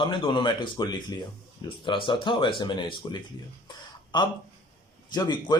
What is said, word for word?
हमने दोनों मैट्रिक्स को लिख लिया, जिस तरह सा था वैसे मैंने इसको लिख लिया। अब जब इक्वल